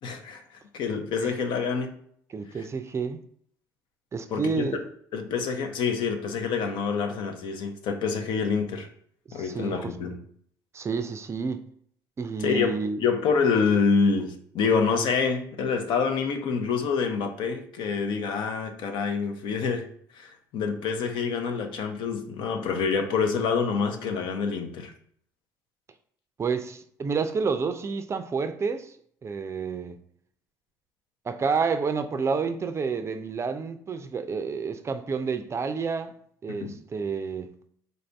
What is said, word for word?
Que el P S G la gane. Que el P S G. Es Porque ya está que el P S G, sí, sí, el P S G le ganó al Arsenal, sí, sí. Está el P S G y el Inter. Ahorita en sí, la justo. final. Sí, sí, sí. Sí, yo, Y yo por el, digo, no sé, el estado anímico incluso de Mbappé, que diga, ah, caray, me fui de- del P S G y ganan la Champions. No, preferiría por ese lado nomás que la gane el Inter. pues, mira, es que los dos sí están fuertes. eh, Acá, eh, bueno, por el lado de Inter de, de Milán, pues eh, es campeón de Italia. Ujú. Este.